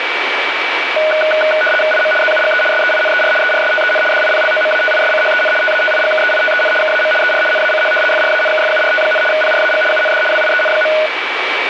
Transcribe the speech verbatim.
(no speech)